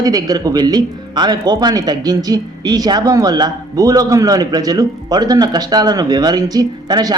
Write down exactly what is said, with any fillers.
దగ్గరకు వెళ్ళి ఆమె కోపాన్ని తగ్గించి ఈ శాపం వల్ల భూలోకంలోని ప్రజలు పడుతున్న కష్టాలను వివరించి తన